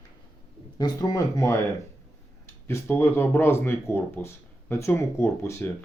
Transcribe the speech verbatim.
Інструмент має пістолетообразний корпус. На цьому корпусі